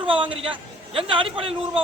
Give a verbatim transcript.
ரூபாய் வாங்குறீங்க? எந்த அடிப்படையில் நூறு ரூபாய்